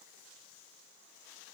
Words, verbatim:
(no speech)